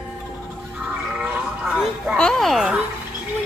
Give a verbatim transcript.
Oh.